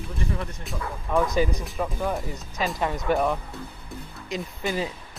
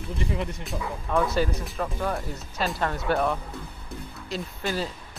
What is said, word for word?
What do you think of this instructor? I would say this instructor is ten times better. Infinite